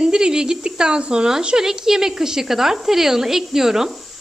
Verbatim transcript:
Diri gittikten sonra şöyle iki yemek kaşığı kadar tereyağını ekliyorum.